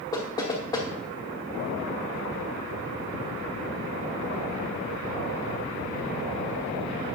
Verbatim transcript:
(no speech)